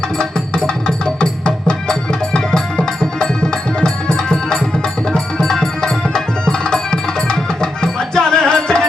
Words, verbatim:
(no speech)